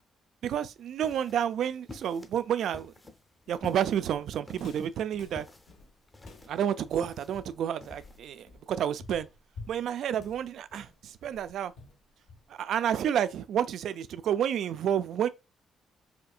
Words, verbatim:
Because no wonder when so when, when you're you're conversing with some some people, they will telling you that I don't want to go out, I don't want to go out like, eh, because I will spend. But in my head, I'll be wondering, ah, spend as how? And I feel like what you said is true because when you involve when